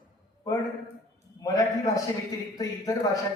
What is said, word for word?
पण मराठी भाषेव्यतिरिक्त इतर भाषा